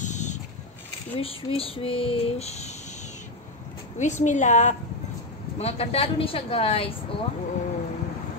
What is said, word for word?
Wish, wish, wish. Wish me luck. Mga kandado ni siya, guys. Oh. Oh.